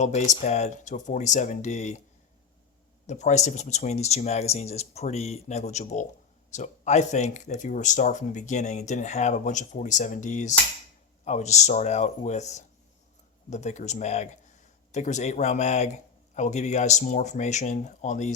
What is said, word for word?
base pad to a forty-seven D, the price difference between these two magazines is pretty negligible. So I think that if you were to start from the beginning and didn't have a bunch of forty-seven Ds, I would just start out with the Vickers mag. Vickers eight round mag. I will give you guys some more information on these